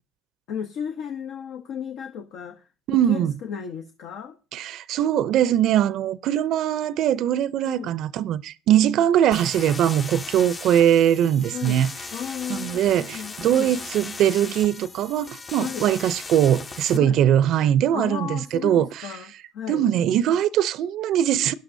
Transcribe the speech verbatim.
あの、周辺の国だとかう行きやすん。くないですか？そうですね。あの、車でどれぐらいかな。多分にじかんぐらい走ればもう国境を越えるんですね。うん。ああ、なので、ドイツ、ベルギーとかは、まあ、はい。わりかしこう、すぐ行はい。ける範囲ではあるんでああ、そうですけど、すか。はい。でもね、意外とそんなに実